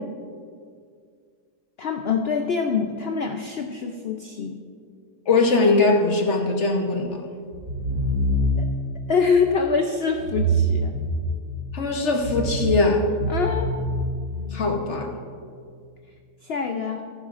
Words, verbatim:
他们呃对店母，他们俩是不是夫妻？我想应该不是吧，都这样问了。他们是夫妻。他们是夫妻呀、啊？嗯。好吧。下一个。